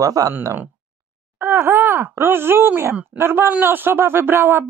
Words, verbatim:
wannę. Aha, rozumiem. Normalna osoba wybrałaby